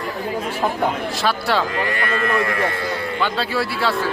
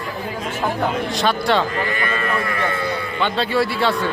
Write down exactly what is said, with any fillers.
সাতটা বাদ বাকি ওইদিকে আছে